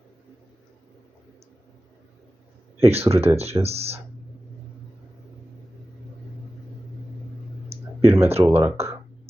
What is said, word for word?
Ekstrüde edeceğiz. bir metre olarak